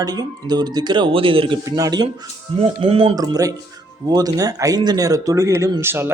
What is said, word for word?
பின்னாடியும் இந்த ஒரு திக்ரை ஓதியதற்கு பின்னாடியும் மூ மும்மூன்று முறை ஓதுங்க. ஐந்து நேர தொழுகையிலும் இன்ஷா அல்லாஹ்